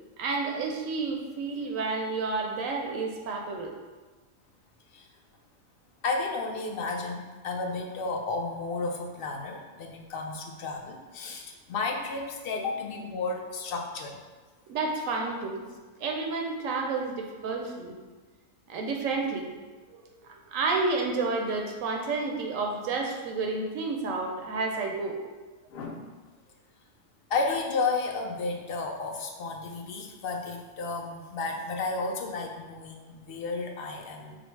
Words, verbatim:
And history you feel when you are there is palpable. I can only imagine. I'm a bit uh, or more of a planner when it comes to travel. My trips tend to be more structured. That's fine too. Everyone travels difficultly, uh, differently. I enjoy the spontaneity of just figuring things out as I go. I do enjoy a bit uh, of spontaneity, but it um, but, but I also like knowing where I am